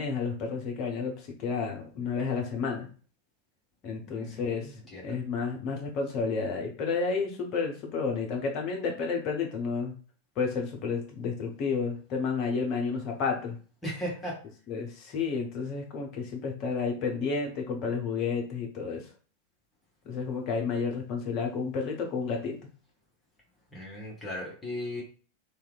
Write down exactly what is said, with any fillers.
A los perros hay que bañarlos siquiera una vez a la semana. Entonces Entiendo. es más, más responsabilidad ahí. Pero de ahí súper, súper bonito. Aunque también depende del perrito, ¿no? Puede ser súper destructivo. Este man ayer me dañó unos zapatos. Este, sí, entonces es como que siempre estar ahí pendiente, comprarle juguetes y todo eso. Entonces como que hay mayor responsabilidad con un perrito o con un gatito. Mm, claro. Y